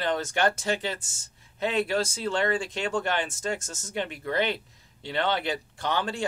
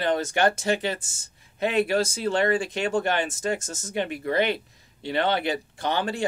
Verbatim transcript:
know, has got tickets. Hey, go see Larry the Cable Guy in Styx. This is going to be great. You know, I get comedy.